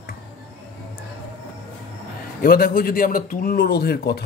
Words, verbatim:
এবার দেখো, যদি আমরা তুল্য রোধের কথা